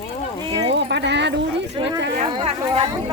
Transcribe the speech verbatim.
โอ้ป้าดาดูนี่สวยจัง